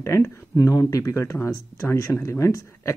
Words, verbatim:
and non-typical trans transition elements